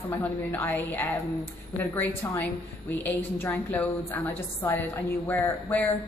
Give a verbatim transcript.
For my honeymoon, I um, we had a great time. We ate and drank loads, and I just decided I knew where where